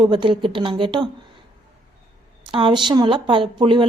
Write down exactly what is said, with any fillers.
രൂപത്തിൽ കിട്ടണം കേട്ടോ. ആവശ്യമുള്ള പുളിവെള്ളം